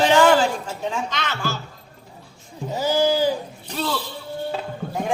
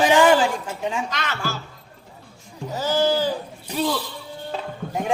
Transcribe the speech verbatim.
அமராவதி பட்டணம். ஆமாம்.